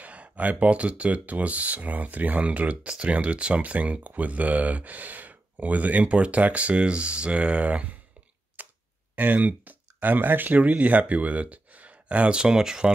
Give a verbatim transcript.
I bought it, it was around three hundred, three hundred something with the, with the import taxes. Uh, and I'm actually really happy with it. I had so much fun